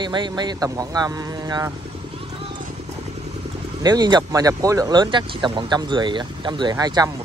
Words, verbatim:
mấy mấy tầm khoảng um, uh, nếu như nhập mà nhập khối lượng lớn chắc chỉ tầm khoảng trăm rưỡi trăm rưỡi hai trăm một